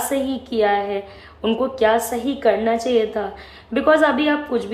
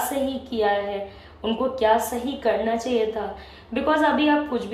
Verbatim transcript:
सही किया है, उनको क्या सही करना चाहिए था। बिकॉज अभी आप कुछ भी